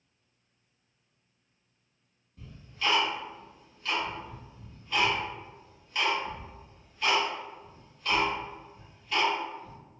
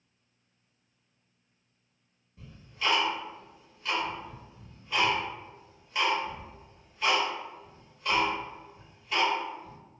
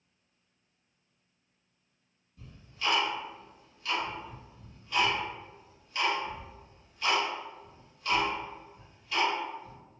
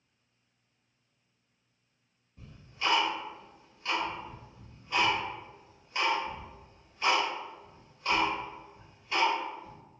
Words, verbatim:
(no speech)